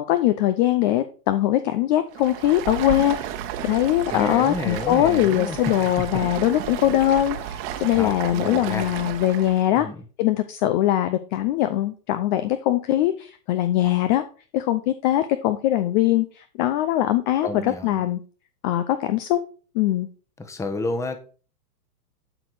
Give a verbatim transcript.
có nhiều thời gian để tận hưởng cái cảm giác không khí ở quê. Đấy, Hiểu, ở thành hiểu, phố thì hiểu. xô bồ và đôi lúc cũng cô đơn, cho nên Hợp là mỗi lý lần ha. mà về nhà đó, Ừm. thì mình thực sự là được cảm nhận trọn vẹn cái không khí, gọi là, nhà đó, cái không khí Tết, cái không khí đoàn viên, nó rất là ấm áp và Công rất nhận. là, ờ, có cảm xúc. Ừm. Thật sự luôn á.